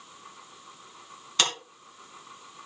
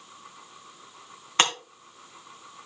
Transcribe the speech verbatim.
(no speech)